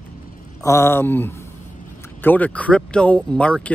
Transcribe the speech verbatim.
Um, go to crypto market.